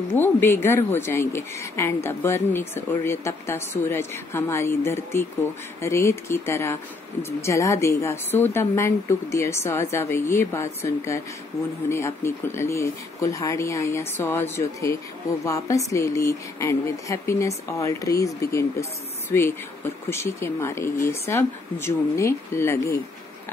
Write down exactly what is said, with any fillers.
वो बेघर हो जाएंगे। एंड द बर्निंग और ये तपता सूरज हमारी धरती को रेत की तरह जला देगा। So the man took there सॉज away, ये बात सुनकर उन्होंने अपनी कुल्हाड़ियां या सॉज जो थे वो वापस ले ली। And with happiness all trees begin to स्वे, और खुशी के मारे ये सब झूमने लगे।